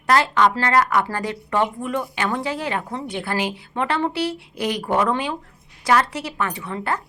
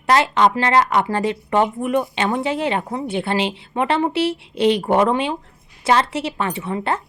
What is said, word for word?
তাই আপনারা আপনাদের টবগুলো এমন জায়গায় রাখুন যেখানে মোটামুটি এই গরমেও চার থেকে পাঁচ ঘন্টা